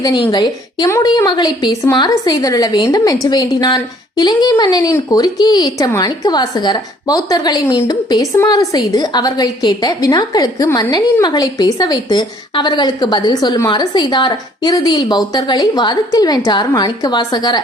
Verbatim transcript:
நீங்கள் எம்முடைய மகளை பேசுமாறு செய்தருள வேண்டும் என்று வேண்டினான். இலங்கை மன்னனின் கோரிக்கையை ஏற்ற மாணிக்கவாசகர் பௌத்தர்களை மீண்டும் பேசுமாறு செய்து அவர்கள் கேட்ட வினாக்களுக்கு மன்னனின் மகளை பேச வைத்து அவர்களுக்கு பதில் சொல்லுமாறு செய்தார். இறுதியில் பௌத்தர்களை வாதத்தில் வென்றார் மாணிக்கவாசகர்.